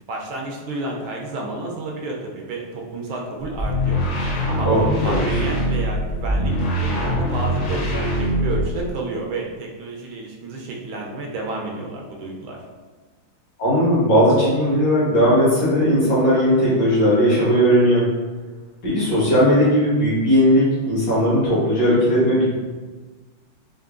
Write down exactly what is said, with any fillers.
Başlangıçta duyulan kaygı zamanla azalabiliyor tabii ve toplumsal kabul artıyor. Ama Oh, evet. mahremiyet veya güvenlik ilkelerinde bazı bölgeler belli bir ölçüde kalıyor ve teknolojiyle ilişkimizi şekillendirmeye devam ediyorlar bu duygular. Anladım. Bazı çekinceler devam etse de insanlar yeni teknolojilerle yaşamayı öğreniyor. Peki sosyal medya gibi büyük bir yenilik insanların topluca hareket etme